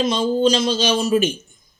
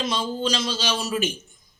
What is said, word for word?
మౌనముగా ఉండుడి.